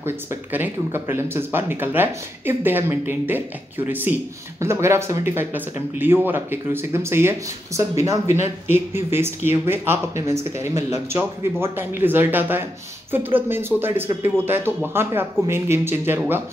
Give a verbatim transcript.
को एक्सपेक्ट करें कि उनका प्रीलिम्स इस बार निकल रहा है if they have maintained there accuracy. मतलब अगर आप पचहत्तर प्लस अटेम्प्ट लिए हो और आपकी एक्यूरेसी एकदम सही है तो सर बिना मिनट एक भी वेस्ट किए हुए आप अपने मेंस की तैयारी में लग जाओ, क्योंकि बहुत टाइमली रिजल्ट आता है, फिर तुरंत मेंस होता है, डिस्क्रिप्टिव होता है, तो वहां पे आपको मेन गेम चेंजर होगा